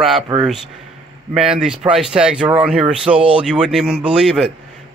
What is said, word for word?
wrappers. Man, these price tags that are on here are so old you wouldn't even believe it.